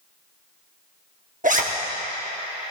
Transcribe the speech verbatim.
(no speech)